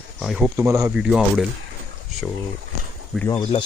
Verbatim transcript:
I hope तुम्हाला हा video आवडेल. सो व्हिडिओ आवडला